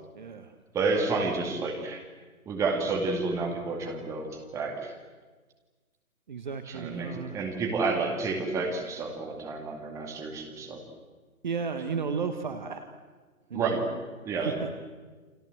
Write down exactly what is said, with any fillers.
Yeah. But it's funny, just like we've gotten so digital now, people are trying to go back. Exactly. Trying to make it, and people add like tape effects and stuff all the time on their masters and stuff. Yeah, you know, lo-fi. Right. Yeah.